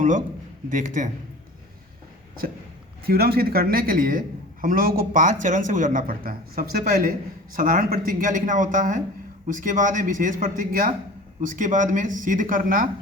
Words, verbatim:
हम लोग देखते हैं। थ्योरम सिद्ध करने के लिए हम लोगों को पांच चरण से गुजरना पड़ता है। सबसे पहले साधारण प्रतिज्ञा लिखना होता है, उसके बाद में विशेष प्रतिज्ञा, उसके बाद में सिद्ध करना,